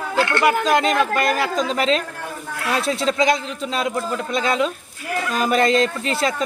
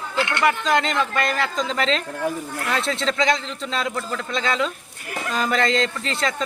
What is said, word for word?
ఎప్పుడు పడుతుందో అని మాకు భయం వేస్తుంది. మరి చిన్న చిన్న పిల్లగాలు తిరుగుతున్నారు, బొట్టు బొట్టు పిల్లగాలు, మరి ఎప్పుడు తీసేస్తారు.